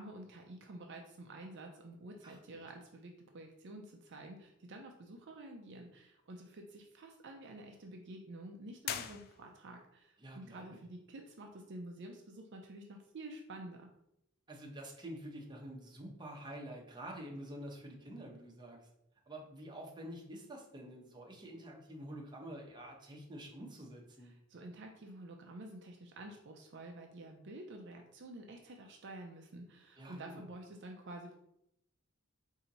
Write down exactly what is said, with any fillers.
Und K I kommen bereits zum Einsatz, um Urzeittiere als bewegte Projektionen zu zeigen, die dann auf Besucher reagieren. Und so fühlt sich fast an wie eine echte Begegnung, nicht nur wie ein Vortrag. Ja, und gerade für die Kids macht es den Museumsbesuch natürlich noch viel spannender. Also das klingt wirklich nach einem super Highlight, gerade eben besonders für die Kinder, wie du sagst. Aber wie aufwendig ist das denn, denn solche interaktiven Hologramme ja, technisch umzusetzen? So interaktive Hologramme sind technisch anspruchsvoll, weil die ja Bild und Reaktion in Echtzeit auch steuern müssen. Ja, Und dafür bräuchte es dann quasi